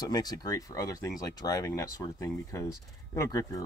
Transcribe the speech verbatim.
So it makes it great for other things like driving and that sort of thing, because it'll grip your